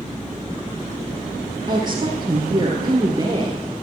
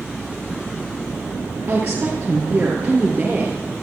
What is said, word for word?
I expect him here any day.